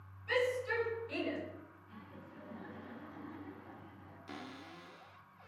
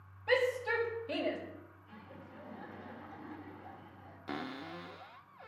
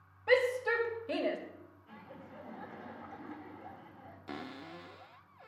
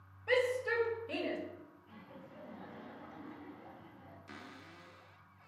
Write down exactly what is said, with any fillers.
Mister Penis.